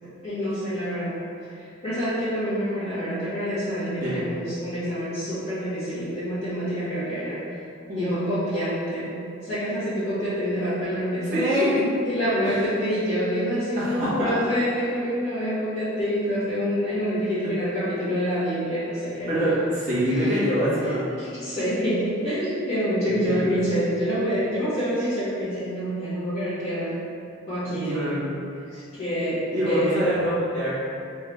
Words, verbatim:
Y no sé, la verdad. Pero, ¿sabes qué? También me acuerdo, ahora te agradezco a Dios que Sí. tenemos un examen súper difícil de matemática, creo que era, y vos Uh, copiaste. Sacas así tu copiaste debajo de la mesa sí. y la muerte fui yo. Y vos así, no, profe, a mí no me copiaste, profe, un, en un dijiste que era un capítulo de la Biblia, no sé qué. Pero sí, te creyó eso. Sí, es mucho que yo me Increíble. piché. Yo no me, yo no sé me piché porque dije, no, ya no puedo creer que Joaquín, Claro. que Y vos no sabías eh, copiar.